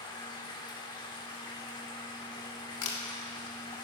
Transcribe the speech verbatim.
(no speech)